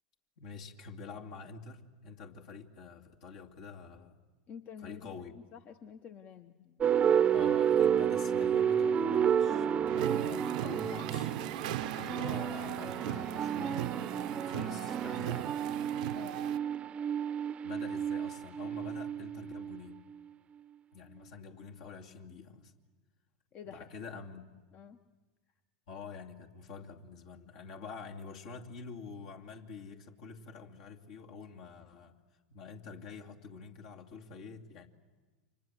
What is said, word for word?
ماشي. كان بيلعب مع انتر. انتر ده فريق آه، في ايطاليا وكده، آه، انتر فريق قوي. ميلان، صح، اسمه انتر ميلان. اه واخدين بقى ده السيناريو بتاع كل ماتش. هو برشلونة خلص تلاتة تلاتة. اه. بدأ ازاي اصلا؟ اول ما بدأ انتر جاب جولين، يعني مثلا جاب جولين في اول عشرين دقيقة مثلا. ايه ده بعد حق. كده قام. اه. اه يعني كانت مفاجأة بالنسبة لنا، يعني بقى يعني برشلونة تقيل وعمال بيكسب كل الفرق ومش عارف ايه، واول ما ما انتر جاي يحط جولين كده على طول، فايه يعني